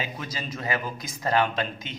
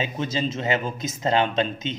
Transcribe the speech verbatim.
हाइकूजन जो है वो किस तरह बनती है।